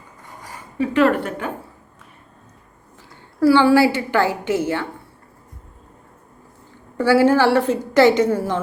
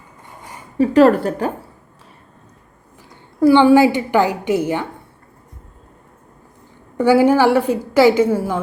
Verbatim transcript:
ഇട്ട് കൊടുത്തിട്ട് നന്നായിട്ട് ടൈറ്റ് ചെയ്യുക. അതങ്ങനെ നല്ല ഫിറ്റായിട്ട് നിന്നോളും.